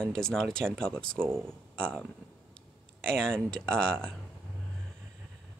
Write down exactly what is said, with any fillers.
and does not attend public school. Um, and uh,